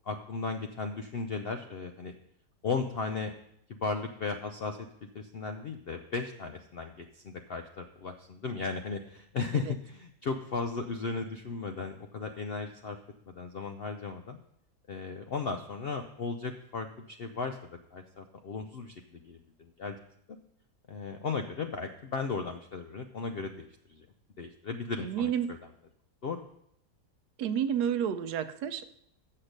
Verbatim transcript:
aklımdan geçen düşünceler, eee, hani, on tane kibarlık veya hassasiyet filtresinden değil de beş tanesinden geçsin de karşı tarafa ulaşsın, değil mi? Yani, hani, Evet. çok fazla üzerine düşünmeden, o kadar enerji sarf etmeden, zaman harcamadan, eee, ondan sonra olacak farklı bir şey varsa da karşı taraftan olumsuz bir şekilde geri bildirim gelecekse de, eee, ona göre belki ben de oradan bir şeyler öğrenip ona göre değiştireceğim değiştirebilirim sonraki Eminim söylemlerimi. Doğru. eminim öyle olacaktır.